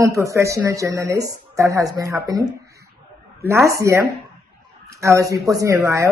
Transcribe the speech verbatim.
Professional journalist that has been happening. Last year, I was reporting a riot